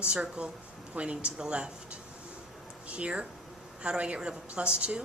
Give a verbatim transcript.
circle pointing to the left. Here, how do I get rid of a plus two?